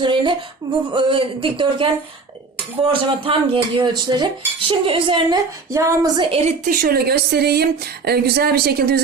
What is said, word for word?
Sureli bu e, dikdörtgen borcama tam geliyor ölçüleri. Şimdi üzerine yağımızı erittik. Şöyle göstereyim. E, güzel bir şekilde